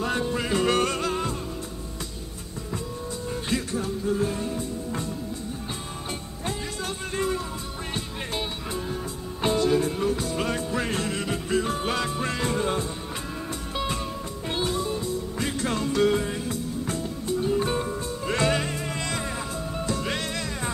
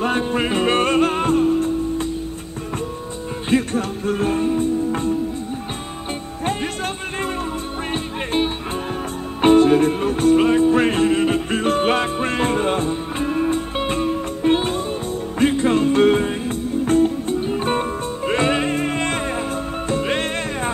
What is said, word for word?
Like rain, love, here comes the rain. Yes, I believe it was a rainy day. Said it looks like rain and it feels like rain, love. Here comes the rain.